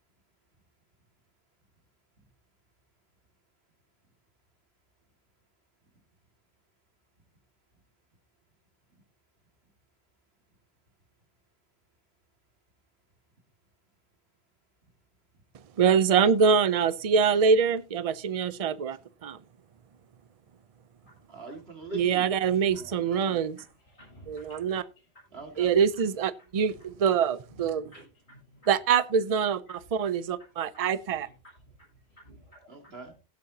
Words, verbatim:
Brothers, I'm gone. I'll see y'all later. Y'all about Shimmy Shai Barakatam. Uh, yeah, I gotta make some runs. And I'm not. Okay. Yeah, this is uh, you. The the the app is not on my phone. It's on my iPad. Okay.